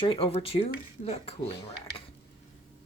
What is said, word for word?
straight over to the cooling rack.